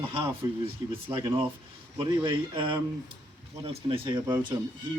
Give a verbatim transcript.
half, he was he was slagging off. But anyway, um, what else can I say about him? He